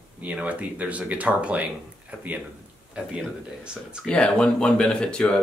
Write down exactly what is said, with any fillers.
you know, at the there's a guitar playing at the end of the, at the end of the day, so it's good. Yeah, one one benefit to a